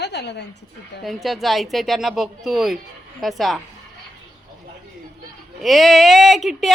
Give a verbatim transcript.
त्यांच्यात जायचंय, त्यांना बघतोय कसा. ए किट्टी